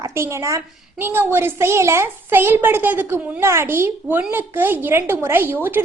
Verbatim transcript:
பார்த்தீங்கன்னா நீங்க ஒரு செயலை செயல்படுத்துறதுக்கு முன்னாடி ஒண்ணுக்கு இரண்டு முறை யோசிச்சு